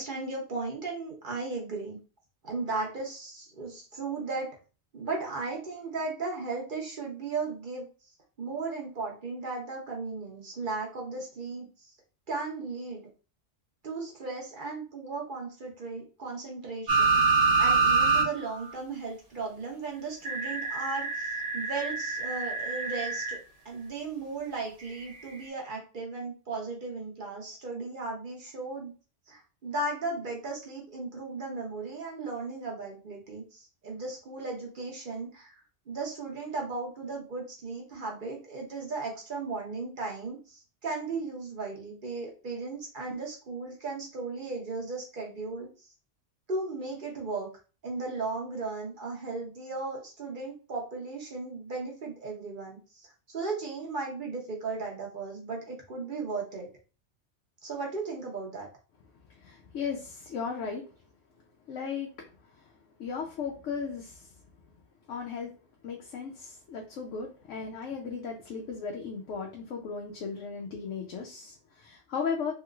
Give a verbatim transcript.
understand your point and I agree. And that is, is true that, but I think that the health is should be a give more important than the convenience. Lack of the sleep can lead to stress and poor concentra- concentration and even to the long term health problem. When the students are well uh, rest and they more likely to be uh, active and positive in class. Study have been showed that the better sleep improve the memory and learning ability. If the school education the student about to the good sleep habit, it is the extra morning time can be used widely. Pa- parents and the schools can slowly adjust the schedule to make it work. In the long run, a healthier student population benefit everyone. So the change might be difficult at the first, but it could be worth it. So what do you think about that? Yes, you're right. Like, your focus on health makes sense. That's so good. And I agree that sleep is very important for growing children and teenagers. However,